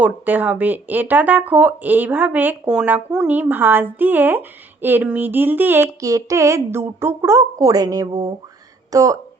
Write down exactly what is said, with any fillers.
করতে হবে। এটা দেখো এইভাবে কোনাকুনি ভাঁজ দিয়ে এর মিডিল দিয়ে কেটে দু টুকরো করে নেব। তো